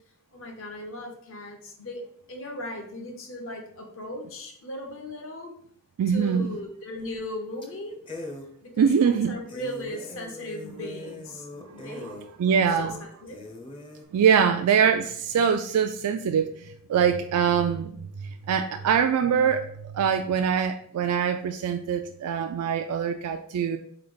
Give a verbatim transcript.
Oh my god, I love cats. They and you're right. You need to like approach little by little to their new movie Ew. because cats are really sensitive beings. They are so Yeah. sensitive. Yeah, they are so so sensitive. Like um, I, I remember like when I when I presented uh, my other cat to